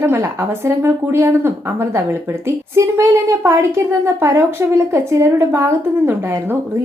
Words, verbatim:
മാത്രമല്ല അവസരങ്ങൾ കൂടിയാണെന്നും അമൃത വെളിപ്പെടുത്തി. സിനിമയിൽ എന്നെ പാടിക്കരുതെന്ന പരോക്ഷ വിലക്ക് ചിലരുടെ ഭാഗത്തു നിന്നുണ്ടായിരുന്നു.